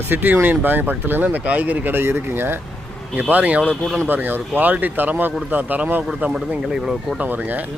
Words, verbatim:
City union bank பக்கத்தில் இந்த காய்கறி கடை இருக்குங்க. இங்கே பாருங்கள் எவ்வளோ கூட்டம்னு பாருங்கள். ஒரு குவாலிட்டி தரமாக கொடுத்தா தரமாக கொடுத்தா மட்டும்தான் இங்கே இவ்வளோ கூட்டம் வருங்க.